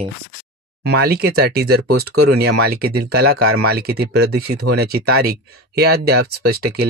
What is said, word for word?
मालिकेचा teaser post करून या मालिकेतील कलाकार, मालिकेतील प्रदर्शित होण्याची तारीख हे अद्याप स्पष्ट केले